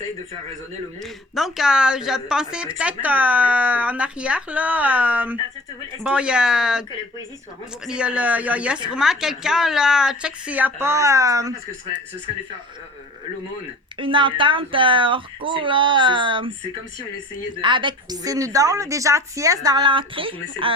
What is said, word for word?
de faire résonner le monde. Donc, euh, je euh, pensais peut-être euh, en arrière, là. Euh, bon, il y a, il y a, le, il y a, il y a sûrement quelqu'un, là, check s'il n'y a pas... Euh, parce que ce serait, ce serait de faire euh, l'aumône. Une entente euh, hors cours, là. C'est comme si on essayait de... Avec Cynudon, là, des gentillesses dans l'entrée.